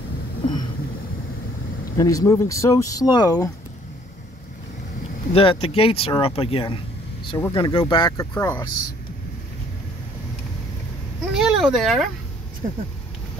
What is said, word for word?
And he's moving so slow that the gates are up again. So we're going to go back across. Hello there.